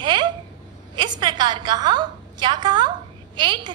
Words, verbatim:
है। इस प्रकार कहा, क्या कहा? एट